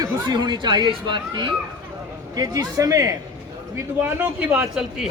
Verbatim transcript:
खुशी होनी चाहिए इस बात की कि जिस समय विद्वानों की बात चलती है